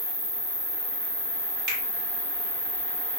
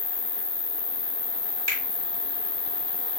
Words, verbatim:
(no speech)